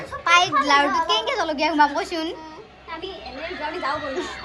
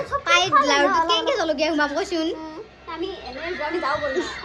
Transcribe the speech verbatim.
পাই লাৰু কেনেকে জলকীয়া সোমাব কচোন আমি এনে যাও বল